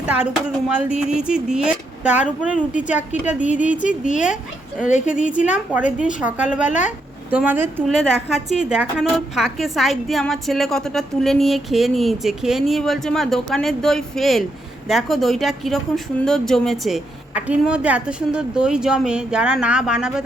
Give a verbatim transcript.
তার উপরে রুমাল দিয়ে দিয়েছি, দিয়ে তার উপরে রুটি চাক্কিটা দিয়ে দিয়েছি, দিয়ে রেখে দিয়েছিলাম। পরের দিন সকালবেলায় তোমাদের তুলে দেখাচ্ছি। দেখানোর ফাঁকে সাইড দিয়ে আমার ছেলে কতটা তুলে নিয়ে খেয়ে নিয়েছে। খেয়ে নিয়ে বলছে, মা দোকানের দই ফেল, দেখো দইটা কীরকম সুন্দর জমেছে। বাটির মধ্যে এত সুন্দর দই জমে, যারা না বানাবে